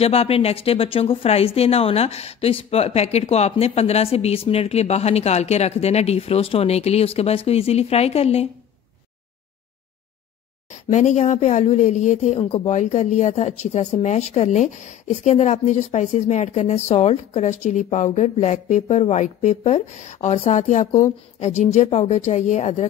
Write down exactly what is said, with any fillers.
जब आपने next day बच्चों को फ्राइज देना हो ना तो इस पैकेट को आपने पंद्रह से बीस मिनट के लिए बाहर निकाल के रख देना डीफ्रोस्ट होने के लिए। उसके बाद इसको इजीली फ्राई कर लें। मैंने यहाँ पे आलू ले लिए थे, उनको बॉईल कर लिया था, अच्छी तरह से मैश कर लें। इसके अंदर आपने जो स्पाइसेस में ऐड करना है salt, crushed chilli powder, black pepper, white paper और साथ ही आपको जिंजर पाउडर चाहिए, अदरक